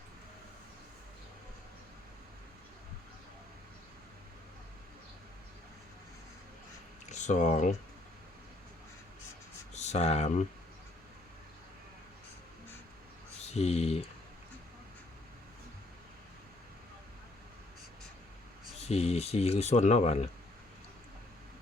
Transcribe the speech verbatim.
สองสามสี่สี่สี่คือส้นเนาะบ้าน